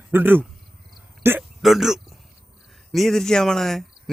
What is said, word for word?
ഡുഡ്രു ഡുഡ്രു നീ തിരിച്ചാവണേ.